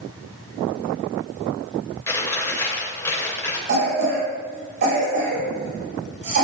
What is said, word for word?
(no speech)